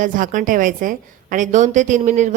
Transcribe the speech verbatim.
झाकण ठेवायचं आहे आणि दोन ते तीन मिनिट